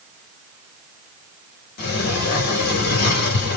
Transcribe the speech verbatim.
(no speech)